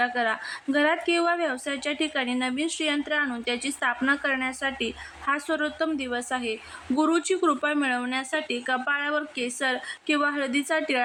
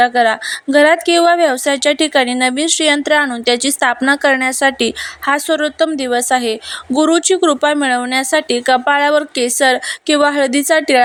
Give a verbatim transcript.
करा. घरात किंवा व्यवसायाच्या ठिकाणी नवीन श्रीयंत्र आणून त्याची स्थापना करण्यासाठी हा सर्वोत्तम दिवस आहे. गुरूची कृपा मिळवण्यासाठी कपाळावर केसर किंवा हळदीचा टिळा